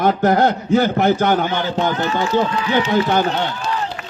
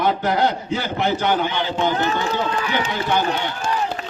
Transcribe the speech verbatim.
आते हैं, ये पहचान हमारे पास है, ये पहचान है।